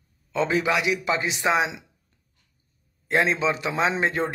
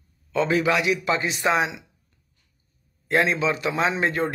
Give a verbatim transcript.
अविभाजित पाकिस्तान यानी वर्तमान में जो